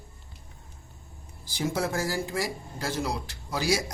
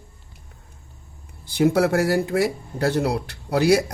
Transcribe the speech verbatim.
simple present में does not, और ये